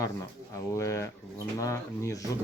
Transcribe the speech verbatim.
гарна, але вона ні жодна